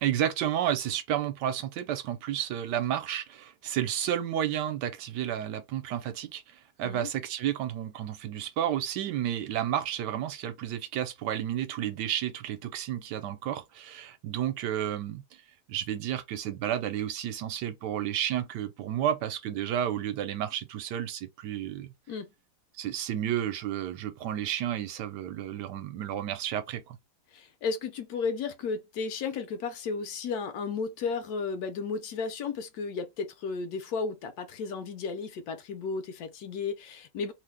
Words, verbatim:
Exactement et c'est super bon pour la santé parce qu'en plus, heu, la marche, c'est le seul moyen d'activer la la pompe lymphatique. Elle va Mmh. s'activer quand on quand on fait du sport aussi, mais la marche, c'est vraiment ce qu'il y a le plus efficace pour éliminer tous les déchets, toutes les toxines qu'il y a dans le corps. Donc hem, je vais dire que cette balade, elle est aussi essentielle pour les chiens que pour moi parce que déjà, au lieu d'aller marcher tout seul, c'est plus Mmh. c'est c'est mieux. Je je prends les chiens et ils savent le le rem me le remercier après, quoi. Est-ce que tu pourrais dire que tes chiens, quelque part, c'est aussi un un moteur, heu, bah, de motivation? Parce qu'il y a peut-être, heu, des fois où tu as pas très envie d'y aller, il fait pas très beau, tu es fatigué, mais bon